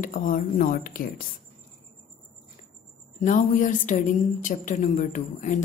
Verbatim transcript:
or not kids. Now we are studying chapter number two, and